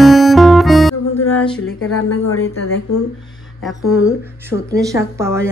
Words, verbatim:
বন্ধুরা সুলেখা রান্নাঘরে তা দেখুন এখন সজনে শাক পাওয়া যায়।